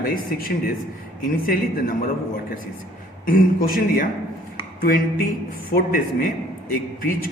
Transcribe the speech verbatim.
by sixteen days. Initially the number of workers is question दिया twenty four days में एक bridge